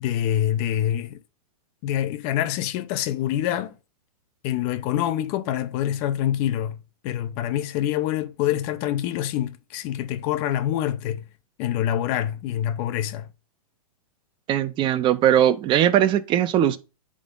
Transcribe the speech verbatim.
de, de- de ganarse cierta seguridad en lo económico para poder estar tranquilo. Pero para mí sería bueno poder estar tranquilo sin, sin que te corra la muerte en lo laboral y en la pobreza. Entiendo, pero a mí me parece que esa solución